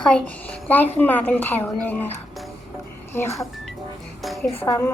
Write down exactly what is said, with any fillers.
ค่อยไล่ขึ้นมาเป็นแถวเลยนะครับนี่ครับสีฟ้า